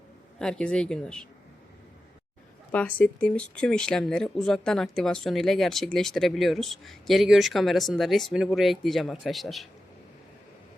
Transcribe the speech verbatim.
Herkese iyi günler. Bahsettiğimiz tüm işlemleri uzaktan aktivasyonu ile gerçekleştirebiliyoruz. Geri görüş kamerasında resmini buraya ekleyeceğim arkadaşlar.